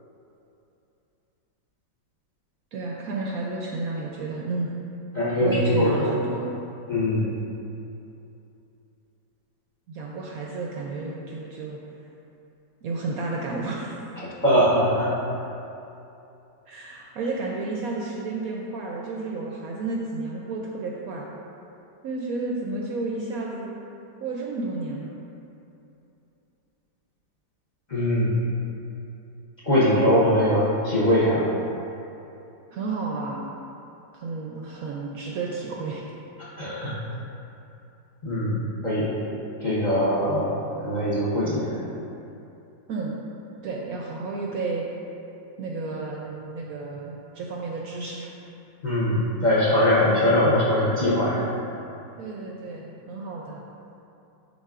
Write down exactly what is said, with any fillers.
对啊，看了孩子的成长，也觉得嗯，但是还有我也觉得挺多人，就嗯，养过孩子，感觉就就有很大的感悟，而且感觉一下子时间变快了，就是有了孩子那几年过得特别快，就觉得怎么就一下子过了这么多年呢？嗯，过几年我们那个体会一下。很好啊，很很值得体会。嗯，可以，这个可能也就过几年。嗯，对，要好好预备那个那个这方面的知识。嗯，再长远小小的长远计划一下。对对对，很好的。